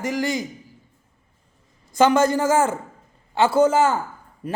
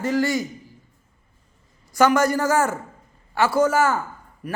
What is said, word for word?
Delhi, Sambhajinagar, Akola,